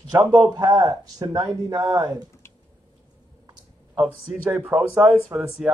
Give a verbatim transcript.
Jumbo patch to ninety-nine of C J Prosise for the Seattle